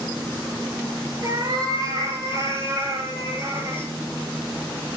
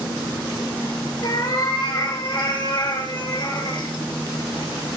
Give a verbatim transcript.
(no speech)